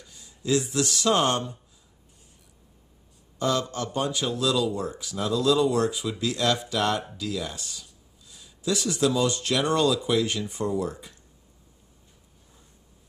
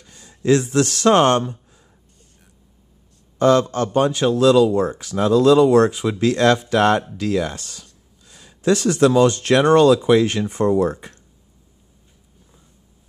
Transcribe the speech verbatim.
is the sum of a bunch of little works. Now the little works would be F dot ds. This is the most general equation for work.